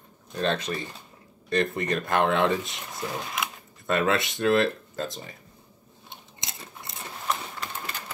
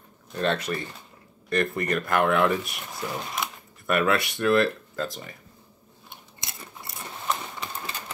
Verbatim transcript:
It actually, if we get a power outage, so if I rush through it, that's why.